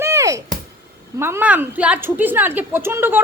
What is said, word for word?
মাম্মাম তুই আর ছুটিস না, আজকে প্রচন্ড গরম।